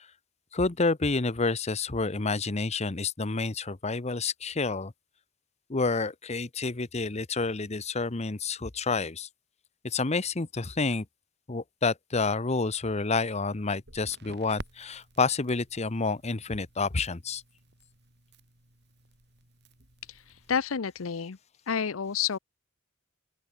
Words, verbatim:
Could there be universes where imagination is the main survival skill, where creativity literally determines who thrives? It's amazing to think w- that the rules we rely on might just be one possibility among infinite options. Definitely. I also